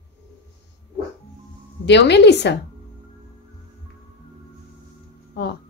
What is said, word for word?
Deu, Melissa? Ó.